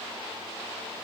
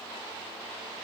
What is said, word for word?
(no speech)